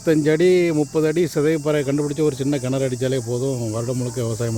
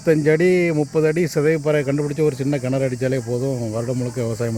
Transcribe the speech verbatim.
முப்பத்தஞ்சு அடி முப்பது அடி சிதைப்பாறை கண்டுபிடிச்சி ஒரு சின்ன கிணறு அடித்தாலே போதும், வருடம் முழுக்க விவசாயம்